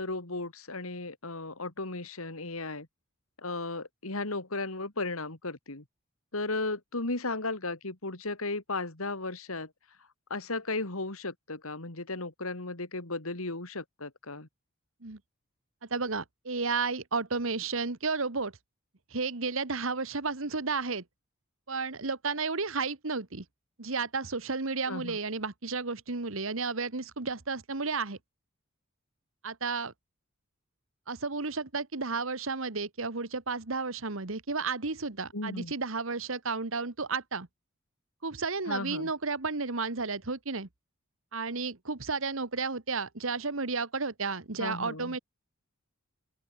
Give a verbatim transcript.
Robots आणि अ, automation, AI अ, ह्या नोकऱ्यांवर परिणाम करतील. तर अ, तुम्ही सांगाल का, की पुढच्या काही पाच ते दहा वर्षात असं काही होऊ शकतं का? म्हणजे त्या नोकऱ्यांमध्ये काही बदल येऊ शकतात का? हं. आता बघा एआय, ऑटोमेशन किंवा रोबोट्स हे गेल्या दहा वर्षापासून सुद्धा आहेत. पण लोकांना एवढी हाईप नव्हती, जी आता सोशल हां, हां. मीडियामुळे आणि बाकीच्या गोष्टींमुळे आणि अवेअरनेस खूप जास्त असल्यामुळे आहे. आता असं बोलू शकता, की दहा वर्षामध्ये किंवा पुढच्या पाच ते दहा वर्षामध्ये किंवा आधीसुद्धा हं, हं. आधीची दहा वर्ष काउंटडाऊन टू आता खूप साऱ्या हां, नवीन हां. नोकऱ्या पण निर्माण झाल्यात, हो की नाही? आणि खूप साऱ्या नोकऱ्या होत्या, ज्या अशा मीडियाकर होत्या, ज्या हां, हां. ऑटोमेशन